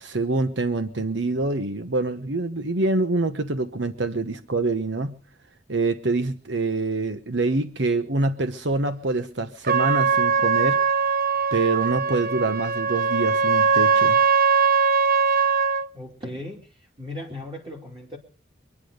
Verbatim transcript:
según tengo entendido, y bueno, y, y bien uno que otro documental de Discovery, ¿no? Eh, te dice, eh, leí que una persona puede estar semanas sin comer, pero no puede durar más de dos días sin un techo. Ok, mira, ahora que lo comentas,